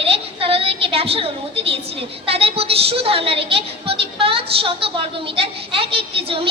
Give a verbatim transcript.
তাদেরকে ব্যবসার অনুমতি দিয়েছিলেন। তাদের প্রতি সুধারণা রেখে প্রতি পাঁচ শত বর্গ মিটার এক একটি জমি